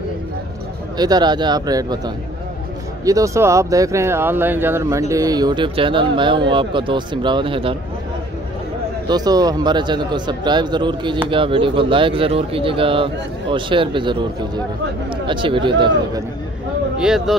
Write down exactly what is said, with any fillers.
इधर आ जाए, आप रेट बताएं। ये दोस्तों आप देख रहे हैं ऑनलाइन जानवर मंडी यूट्यूब चैनल। मैं हूँ आपका दोस्त इमरान हैदर। दोस्तों हमारे चैनल को सब्सक्राइब ज़रूर कीजिएगा, वीडियो को लाइक ज़रूर कीजिएगा और शेयर भी ज़रूर कीजिएगा। अच्छी वीडियो देखने के लिए। ये दोस्तों